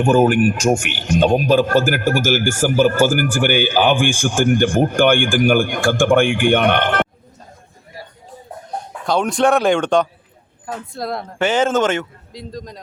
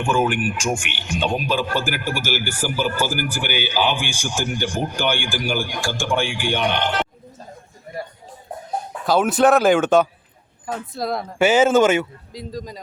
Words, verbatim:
Ever-rolling trophy November പതിനെട്ട് മുതൽ December പതിനഞ്ച് വരെ ആവേശത്തിന്റെ ബൂട്ടായുധങ്ങൾ കഥ പറയുകയാണ്. കൗൺസിലർ അല്ലേ ഇവിടുത്തെ? പേരെന്ന് പറയൂ. ബിന്ദു മനോഹർ.